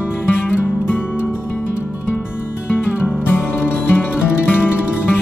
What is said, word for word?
(no speech)